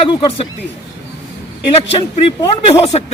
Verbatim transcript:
लागू कर सकती है, इलेक्शन प्रीपोन भी हो सकते